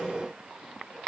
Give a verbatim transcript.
(no speech)